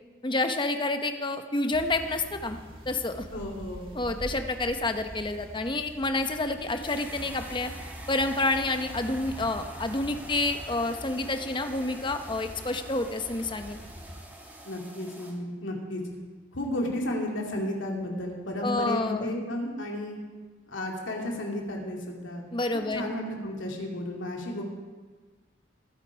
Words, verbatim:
म्हणजे अशा प्रकारे ते एक अ, फ्युजन टाइप नसतं का? तसं. हो, हो. हो, तशा प्रकारे सादर केलं जातं आणि एक म्हणायचं झालं, की अशा रीतीने एक आपल्या परंपरांनी आणि आधुन अ, आधुनिकते अ, संगीताची ना भूमिका अ, एक स्पष्ट होते असं मी सांगेन. नक्कीच, नक्कीच. खूप गोष्टी सांगितल्या संगीताबद्दल, परंपरेमध्ये अ, पण आणि आजकालच्या संगीतातले सुद्धा. खूप बरोबर. छान वाटलं तुमच्याशी बोलून. माझ्याशी बो